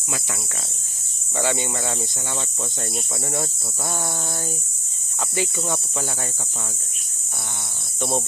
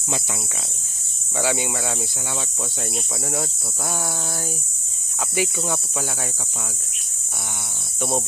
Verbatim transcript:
matanggal. Maraming maraming salamat po sa inyong panonood. Bye-bye! Update ko nga po pala kayo kapag uh, tumubo